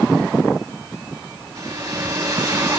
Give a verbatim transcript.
(no speech)